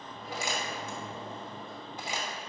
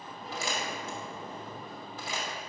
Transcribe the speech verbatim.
(no speech)